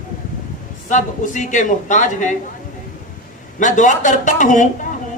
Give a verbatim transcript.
सब उसी के मोहताज हैं। मैं दुआ करता हूं